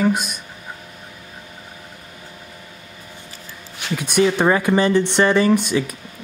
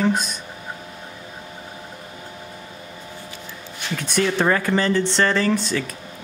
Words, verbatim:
You can see at the recommended settings, it